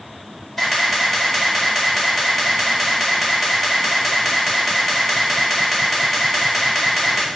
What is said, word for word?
(no speech)